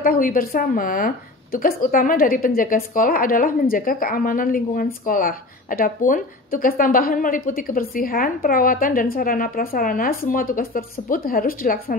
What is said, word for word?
Ketahui bersama, tugas utama dari penjaga sekolah adalah menjaga keamanan lingkungan sekolah. Adapun tugas tambahan meliputi kebersihan, perawatan, dan sarana prasarana. Semua tugas tersebut harus dilaksanakan